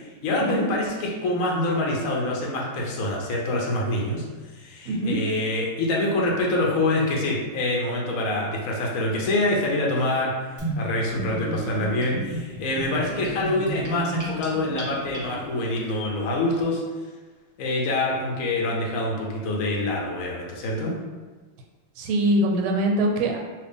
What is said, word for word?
Y ahora me parece que es como más normalizado, lo hacen más personas, ¿cierto? Lo hacen más niños. Uh-huh. eh, y también con respecto a los jóvenes, que sí, es el momento para disfrazarse de lo que sea y salir a tomar, a reírse un rato y pasarla bien. Eh, me parece que el Halloween es más enfocado en la parte más juvenil, no en los adultos. Eh, ya que lo han dejado un poquito de lado, obviamente, ¿cierto? Sí, completamente, aunque